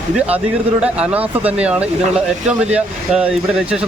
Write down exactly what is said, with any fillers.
ഇത് അധികൃതരുടെ അനാസ്ഥ തന്നെയാണ് ഇതിനുള്ള ഏറ്റവും വലിയ ഇവിടെ രജിസ്ട്രേഷൻ